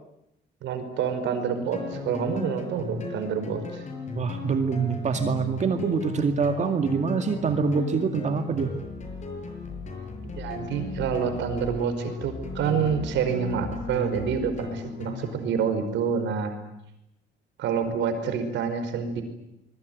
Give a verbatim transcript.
nonton Thunderbolts. Kalau kamu udah nonton belum Thunderbolts? Wah, belum nih, pas banget. Mungkin aku butuh cerita kamu di gimana sih Thunderbolts itu, tentang apa dia? Jadi kalau Thunderbolts itu kan serinya Marvel, jadi udah pasti tentang superhero gitu. Nah, kalau buat ceritanya sendiri